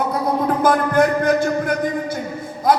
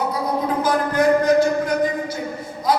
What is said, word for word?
ఒక్కొక్క కుటుంబాన్ని పేరు పేరు చెప్పున దీవించండి.